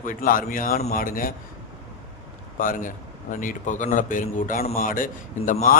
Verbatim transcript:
வீட்டில் அருமையான மாடுங்க பாருங்கள். நீட்டு போக்க நல்ல பெருங்கூட்டான மாடு. இந்த மாடு